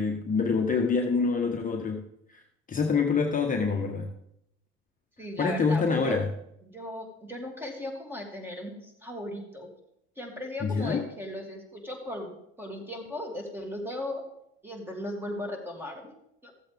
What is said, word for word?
me pregunté un día el uno al otro otro. Quizás también por los estados de ánimo, ¿verdad? Sí, la ¿Cuáles te verdad, gustan bueno, ahora? yo, yo nunca he sido como de tener un favorito. Siempre he sido como de ¿Ya? que los escucho por, por un tiempo, después los dejo y después los vuelvo a retomar.